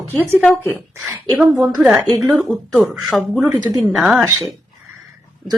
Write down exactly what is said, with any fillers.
ঠকিয়েছি কাউকে? এবং বন্ধুরা, এগুলোর উত্তর সবগুলোরই যদি না আসে,